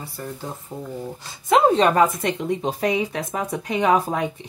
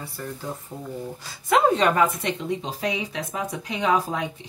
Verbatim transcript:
The Fool. Some of you are about to take a leap of faith that's about to pay off like